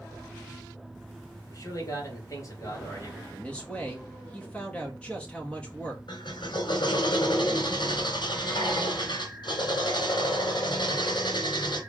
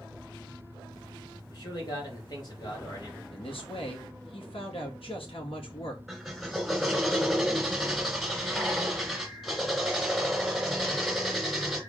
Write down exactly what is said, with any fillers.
Surely God and the things of God are in him. In this way, he found out just how much work